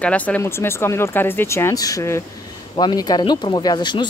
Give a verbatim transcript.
Calea asta le mulțumesc oamenilor care sunt decenți și oamenii care nu promovează și nu